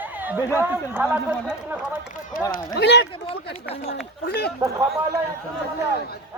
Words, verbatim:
বেশি